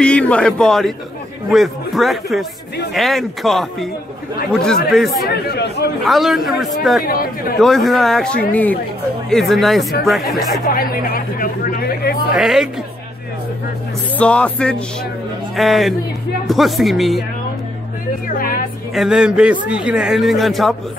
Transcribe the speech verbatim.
feed my body with breakfast and coffee, which is basically, I learned to respect, the only thing that I actually need is a nice breakfast. Egg, sausage, and pussy meat. And then basically you can add anything on top.